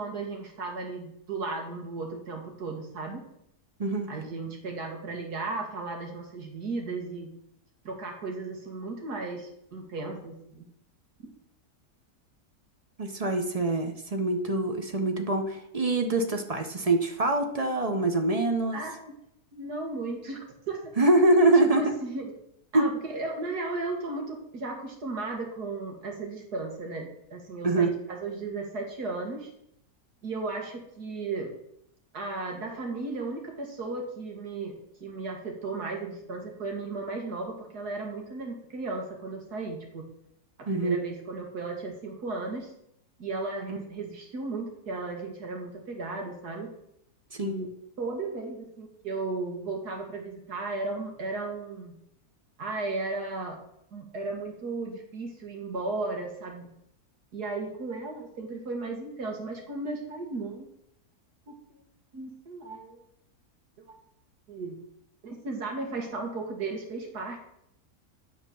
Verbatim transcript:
quando a gente estava ali do lado um do outro o tempo todo, sabe? Uhum. A gente pegava para ligar, falar das nossas vidas e trocar coisas assim muito mais intensas. É só isso, é, isso é muito, isso é muito bom. E dos teus pais, tu sente falta ou mais ou menos? Ah, não muito. Tipo assim. Ah, porque eu, na real eu tô muito já acostumada com essa distância, né? Assim, eu saí de Uhum. casa aos dezessete anos e eu acho que a, da família, a única pessoa que me, que me afetou mais a distância foi a minha irmã mais nova, porque ela era muito né, criança quando eu saí. Tipo, a primeira Uhum. vez quando eu fui ela tinha cinco anos e ela res- resistiu muito, porque ela, a gente era muito apegada, sabe? Sim. E toda vez assim, que eu voltava para visitar, era um, era um Ai, era, era muito difícil ir embora, sabe? E aí com ela sempre foi mais intenso, mas com meus pais não. Porque, sei lá, eu acho que precisar me afastar um pouco deles fez parte.